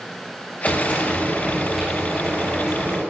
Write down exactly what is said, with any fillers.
(no speech)